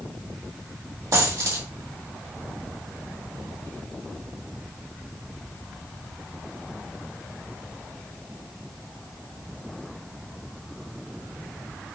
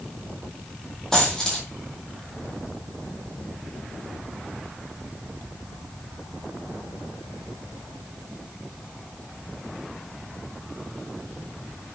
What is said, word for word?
(no speech)